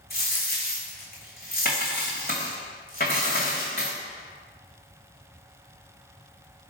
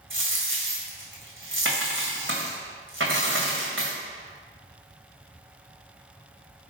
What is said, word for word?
(no speech)